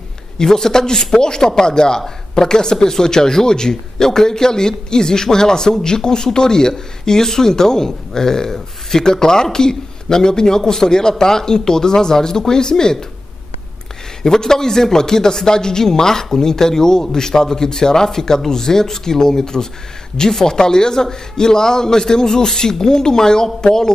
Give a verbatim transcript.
e você está disposto a pagar para que essa pessoa te ajude, eu creio que ali existe uma relação de consultoria. E isso, então, é, fica claro que, na minha opinião, a consultoria está em todas as áreas do conhecimento. Eu vou te dar um exemplo aqui da cidade de Marco, no interior do estado aqui do Ceará, fica a duzentos quilômetros de Fortaleza, e lá nós temos o segundo maior polo